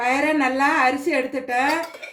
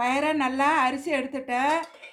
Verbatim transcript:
பயிரை நல்லா அரிசி எடுத்துட்டேன்.